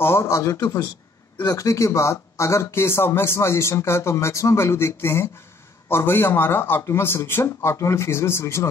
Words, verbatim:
और ऑब्जेक्टिव रखने के बाद अगर केस ऑफ मैक्सिमाइजेशन का है तो मैक्सिमम वैल्यू देखते हैं और वही हमारा optimal solution optimal feasible solution